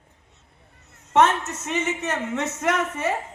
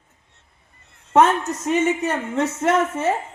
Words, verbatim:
पंचशील के मिश्रण से